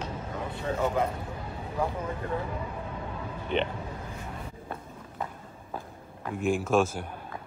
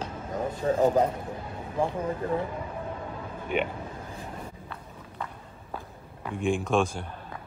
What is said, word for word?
Oh, shit. Oh, back. Back and look at her? Yeah. We're getting closer.